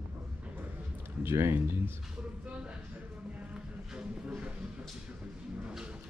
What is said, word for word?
J engines.